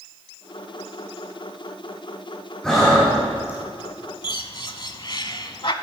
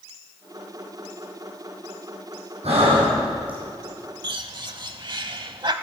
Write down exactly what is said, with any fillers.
(no speech)